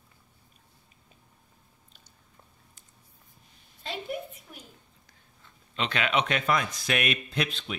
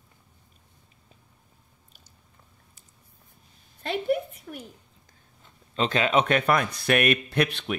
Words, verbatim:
Say Pipsqueak. Okay, okay, fine. Say Pipsqueak.